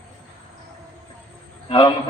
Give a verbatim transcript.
Um,